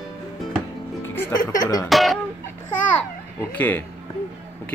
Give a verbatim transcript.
O que, que você está procurando? O quê?